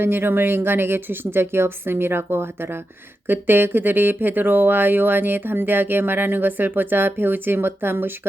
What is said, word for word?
이런 이름을 인간에게 주신 적이 없음이라고 하더라. 그때 그들이 베드로와 요한이 담대하게 말하는 것을 보자 배우지 못한 무식한